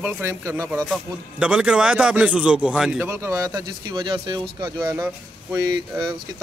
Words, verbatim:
Double frame करना पड़ा था, खुद डबल करवाया था आपने सुज़ो को? हाँ जी डबल करवाया था, जिसकी वजह से उसका जो है ना कोई उसकी